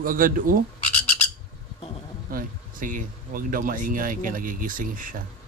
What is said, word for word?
Agad o. Ay, sige, wag daw maingay kaya nagigising siya.